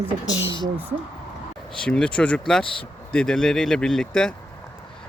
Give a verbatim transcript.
Şimdi çocuklar dedeleriyle birlikte